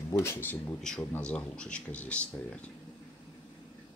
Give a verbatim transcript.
Больше, если будет еще одна заглушечка здесь стоять.